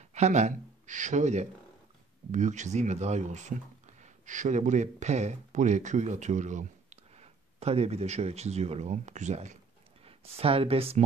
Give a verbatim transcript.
Hemen şöyle büyük çizeyim de daha iyi olsun. Şöyle buraya P, buraya Q'yu atıyorum. Talebi de şöyle çiziyorum. Güzel. Serbest